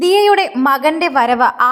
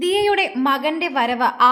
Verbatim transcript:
ദിയയുടെ മകന്റെ വരവ്